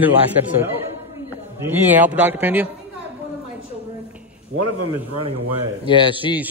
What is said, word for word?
The last episode. You need help, Doctor Pandia? One of them is running away. Yeah, she.